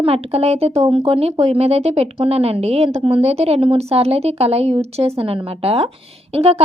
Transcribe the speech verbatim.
మట్టకలు అయితే తోముకొని పొయ్యి మీద అయితే పెట్టుకున్నానండి. ఇంతకు ముందు అయితే రెండు మూడు సార్లు అయితే ఈ కళాయి యూజ్ చేశాను అనమాట. ఇంకా